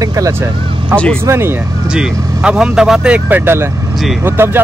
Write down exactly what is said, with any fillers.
Clutch है, अब उसमें नहीं है जी। अब हम दबाते एक पेडल है जी, वो तब